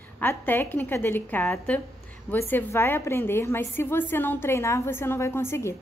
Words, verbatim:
A técnica delicata você vai aprender, mas se você não treinar, você não vai conseguir.